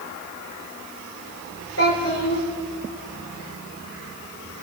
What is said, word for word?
Settings.